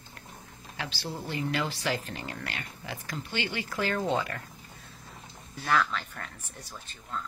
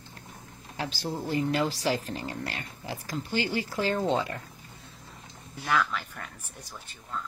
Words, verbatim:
Absolutely no siphoning in there. That's completely clear water. That, my friends, is what you want.